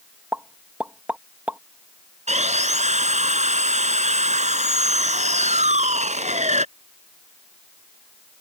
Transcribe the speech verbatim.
(no speech)